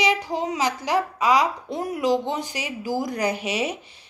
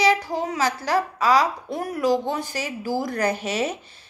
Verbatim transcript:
at home मतलब आप उन लोगों से दूर रहे